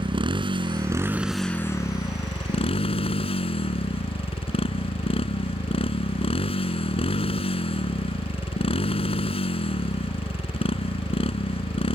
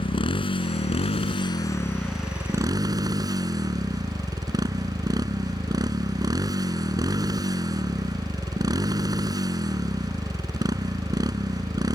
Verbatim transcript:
(no speech)